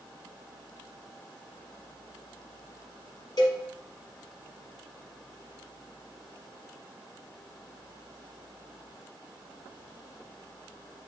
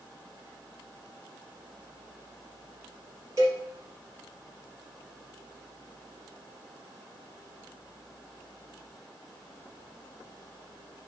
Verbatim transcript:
(no speech)